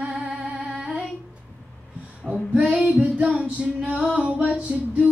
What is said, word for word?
Oh baby, don't you know what you do?